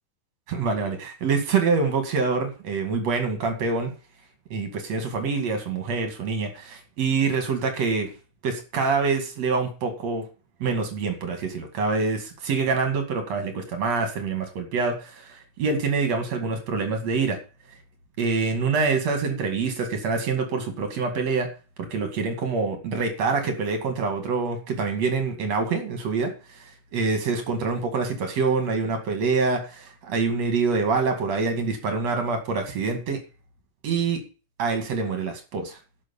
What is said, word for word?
Vale, vale. La historia de un boxeador eh, muy bueno, un campeón, y pues tiene su familia, su mujer, su niña, y resulta que pues cada vez le va un poco menos bien, por así decirlo. Cada vez sigue ganando, pero cada vez le cuesta más, termina más golpeado, y él tiene, digamos, algunos problemas de ira. En una de esas entrevistas que están haciendo por su próxima pelea, porque lo quieren como retar a que pelee contra otro que también viene en, en auge en su vida, eh, se descontrola un poco la situación, hay una pelea, hay un herido de bala, por ahí alguien dispara un arma por accidente y a él se le muere la esposa.